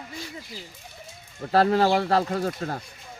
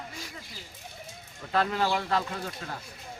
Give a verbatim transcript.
টানবে না, বল জাল খোলা যাচ্ছে না।